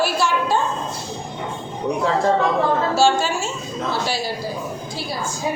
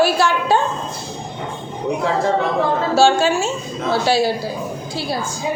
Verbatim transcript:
ওই কার্ডটা ওই কার্ডটা দরকার নেই, ওটাই ওটাই ঠিক আছে।